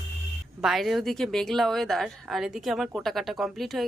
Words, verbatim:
বাইরে ওদিকে মেঘলা ওয়েদার আর এদিকে আমার কোটা কাটা কমপ্লিট হয়ে